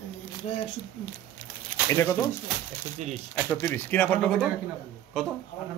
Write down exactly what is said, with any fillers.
এটা কত? একশো তিরিশ। একশো তিরিশ। কিনা পড়বে কত? কত?